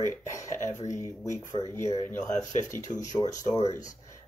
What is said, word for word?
every week for a year, and you'll have fifty-two short stories.